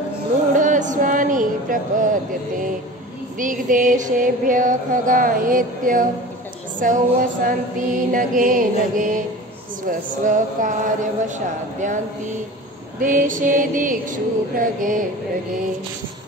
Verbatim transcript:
मूढस्वानि प्रपद्यते दिग्देशेभ्य खगायेत्य संवसन्ति नगे नगे स्वस्वकार्यवशाद्यान्ति देशे दिक्षु प्रगे प्रगे।